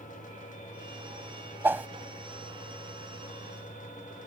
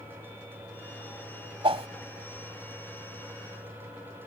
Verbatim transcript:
(no speech)